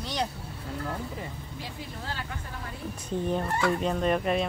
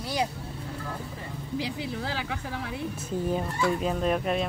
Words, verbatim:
Niña. Un hombre. Bien filuda la cosa de la amarilla. Sí, estoy viendo yo que bien.